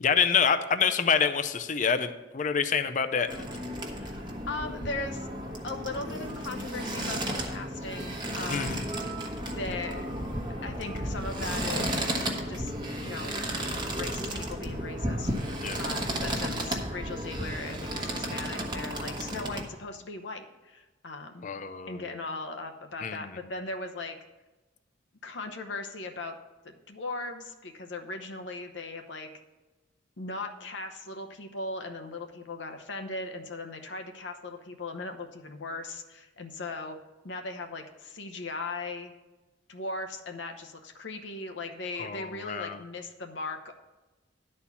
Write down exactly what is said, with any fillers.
Yeah, I didn't know. I, I know somebody that wants to see it. I didn't, what are they saying about that? Um, there's a little bit of controversy about the casting. Um, mm. that I think some of that is just, you know, racist people being racist. Yeah. Um, but since Rachel Zegler and Hispanic, they're like, Snow White's supposed to be white. Um, uh, and getting all up about mm. that. But then there was like controversy about the dwarves because originally they had like not cast little people, and then little people got offended, and so then they tried to cast little people, and then it looked even worse, and so now they have like C G I dwarfs, and that just looks creepy. Like they oh, they really man. like missed the mark